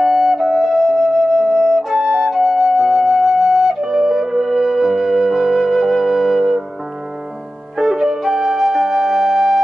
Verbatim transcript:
(no speech)